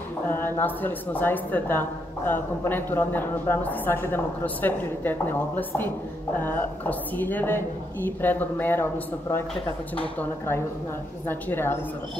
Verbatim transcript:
Nastojali smo zaista da komponentu rodne ravnopravnosti sagledamo kroz sve prioritetne oblasti, kroz ciljeve i predlog mera, odnosno projekte kako ćemo to na kraju znači realizovati.